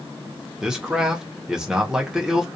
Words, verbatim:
This craft is not like the ill